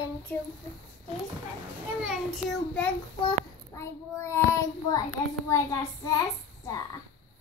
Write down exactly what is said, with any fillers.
And too, these are too big for my leg, but that's what I said.